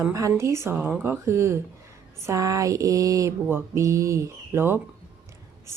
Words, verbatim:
สัมพันธ์ที่สองก็คือ ไซน์ A บวก B ลบ